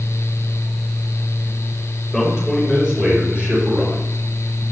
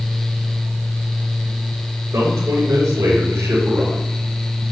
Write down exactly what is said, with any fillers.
Some twenty minutes later the ship arrived.